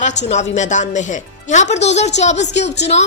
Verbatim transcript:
चुनावी मैदान में है। यहाँ पर दो हज़ार चौबीस के उपचुनाव